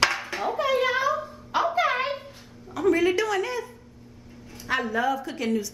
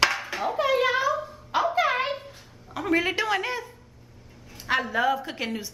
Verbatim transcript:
Okay, y'all. Okay. I'm really doing this. I love cooking new